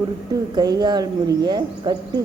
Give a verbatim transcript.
உருட்டு கைகால் முறிய கட்டு